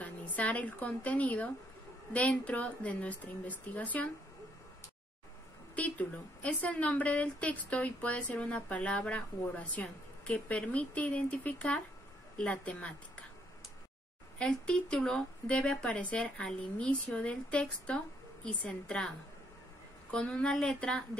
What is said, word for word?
organizar el contenido dentro de nuestra investigación. Título es el nombre del texto y puede ser una palabra u oración que permite identificar la temática. El título debe aparecer al inicio del texto y centrado, con una letra de